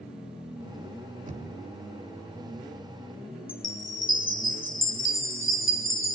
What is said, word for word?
(no speech)